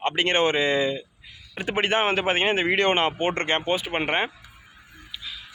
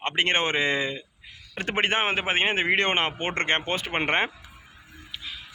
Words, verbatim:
அப்படிங்கிற ஒரு கருத்துப்படி தான் வந்து பார்த்திங்கன்னா இந்த வீடியோ நான் போட்டிருக்கேன், போஸ்ட் பண்ணுறேன்.